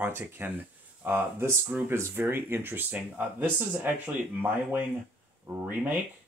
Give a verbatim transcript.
Ottoken. Uh, this group is very interesting. Uh, this is actually My Wing Remake.